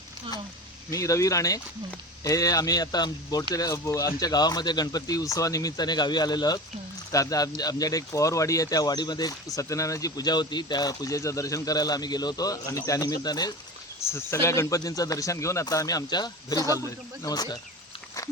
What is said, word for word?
मी रवी राणे. हे आम्ही आता बोरचे आमच्या गावामध्ये गणपती उत्सवानिमित्ताने गावी आलेलो आहोत. त्यात आमच्याकडे एक पवारवाडी आहे, त्या वाडीमध्ये सत्यनारायणाची पूजा होती. त्या पूजेचं दर्शन करायला आम्ही गेलो होतो आणि त्यानिमित्ताने सगळ्या गणपतींचं दर्शन घेऊन आता आम्ही आमच्या घरी चाललोय. नमस्कार.